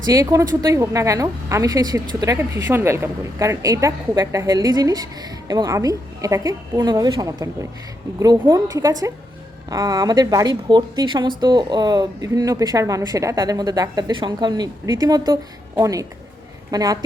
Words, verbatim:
যে কোনো ছুতোই হোক না কেন আমি সেই ছুতোটাকে ভীষণ ওয়েলকাম করি, কারণ এটা খুব একটা হেলদি জিনিস এবং আমি এটাকে পূর্ণভাবে সমর্থন করি। গ্রহণ ঠিক আছে, আমাদের বাড়ি ভর্তি সমস্ত বিভিন্ন পেশার মানুষেরা, তাদের মধ্যে ডাক্তারদের সংখ্যাও রীতিমতো অনেক, মানে